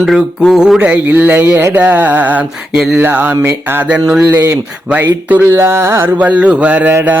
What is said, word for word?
ஒன்று கூட இல்லையடா எல்லாமே அதனுள்ளே வைத்துள்ளார் வள்ளுவரடா.